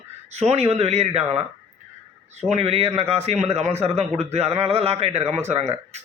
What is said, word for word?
Sony வந்து வெளியேறிட்டாங்களாம். Sony வெளியேறின காசையும் வந்து கமல் சார் தான் கொடுத்து, அதனால தான் லாக் ஆகிட்டார் கமல் சார். அங்கே